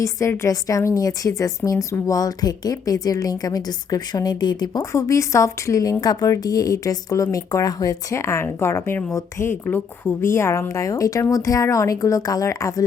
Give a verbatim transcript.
পিসের ড্রেসটা আমি নিয়েছি জাসমিনস ওয়াল থেকে, পেজের লিঙ্ক আমি ডিসক্রিপশনে দিয়ে দিব। খুবই সফট লিলেন কাপড় দিয়ে এই ড্রেসগুলো মেক করা হয়েছে আর গরমের মধ্যে এগুলো খুবই আরামদায়ক। এটার মধ্যে আরো অনেকগুলো কালার অ্যাভেলেবল